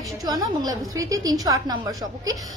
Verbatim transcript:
চুয়ান্ন বাংলা স্মৃতি তিনশো আট নম্বর শপ। ওকে,